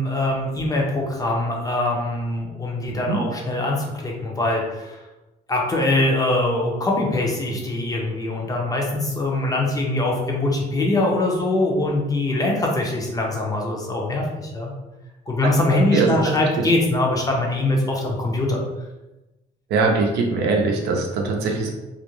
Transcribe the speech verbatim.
ähm, E-Mail-Programm, ähm, um die dann auch schnell anzuklicken, weil aktuell, äh, copy-paste ich die irgendwie und dann meistens, ähm, lande ich irgendwie auf Emojipedia oder so und die lädt tatsächlich langsam, also das ist auch nervig, ja. Gut, wenn man's am Handy Okay, das schnei ist schreibt, richtig. geht's, ne, aber ich schreibe meine E-Mails oft am Computer. Ja, ge geht mir ähnlich, dass dann tatsächlich